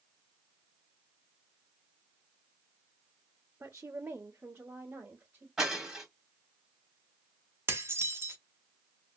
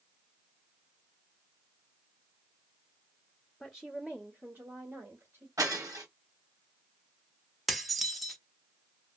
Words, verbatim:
But she remained from July ninth to